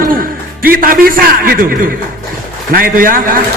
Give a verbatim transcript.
Kita bisa gitu. Nah itu ya.